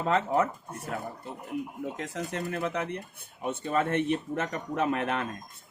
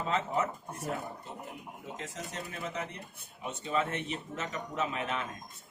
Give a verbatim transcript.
बाद और फैसलाबाद। तो लोकेशन से हमने बता दिया। और उसके बाद है ये पूरा का पूरा मैदान है,